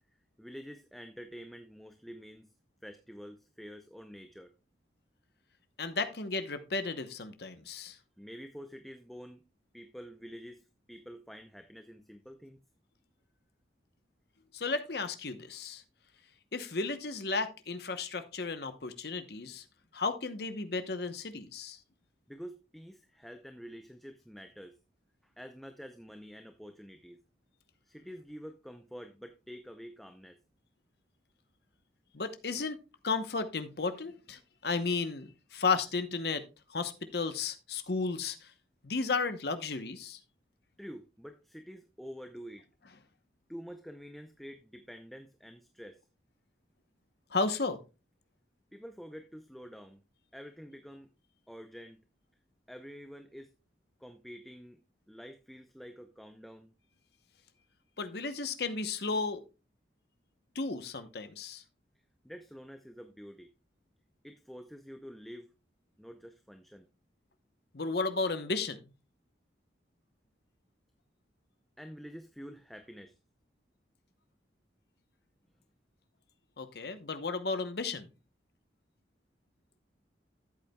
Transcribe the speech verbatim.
Villages entertainment mostly means festivals, fairs, or nature. And that can get repetitive sometimes. Maybe for cities born people, villages people find happiness in simple things. So let me ask you this. If villages lack infrastructure and opportunities, how can they be better than cities? Because peace, health, and relationships matters as much as money and opportunities. Cities give a comfort but take away calmness. But isn't comfort important? I mean, fast internet, hospitals, schools, these aren't luxuries. True, but cities overdo it. Too much convenience creates dependence and stress. How so? People forget to slow down. Everything becomes urgent. Everyone is competing. Life feels like a countdown. But villages can be slow too sometimes. That slowness is a beauty. It forces you to live, not just function. But what about ambition? And villages fuel happiness. Okay, but what about ambition?